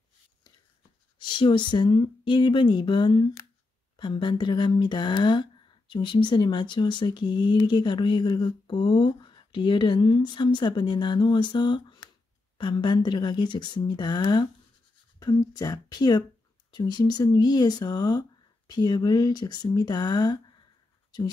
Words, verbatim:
시옷은 일 번, 이 번 반반 들어갑니다. 중심선에 맞추어서 길게 가로획을 긋고 리을은 삼, 사 번에 나누어서 반반 들어가게 적습니다. 품자, 피읍, 중심선 위에서 피읍을 적습니다.